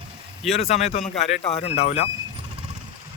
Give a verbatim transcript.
ഈ ഒരു സമയത്തൊന്നും കാര്യമായിട്ട് ആരും ഉണ്ടാവില്ല.